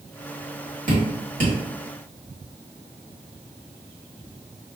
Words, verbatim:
(no speech)